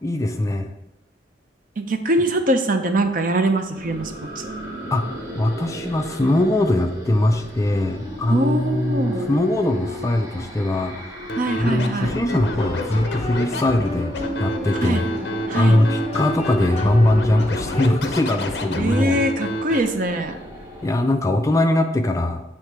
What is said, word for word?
いいですね。え、逆にサトシさんって何かやられます冬のスポーツ？あ、私はスノーボードやってまして、あおのースノーボードのスタイルとしては、はいはいもう初心は者の頃はずっとフリースタイルでやってい。はい。て、あの、キはッカーとかでバンバンジャンプしたりとかしてたんですけれどい。も、えー、かっこいいですね。いや、なんか大人になってから、